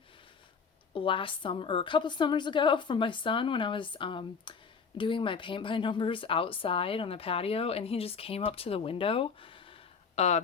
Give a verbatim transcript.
last summer, or a couple summers ago, from my son when I was um, doing my paint by numbers outside on the patio, and he just came up to the window. Uh,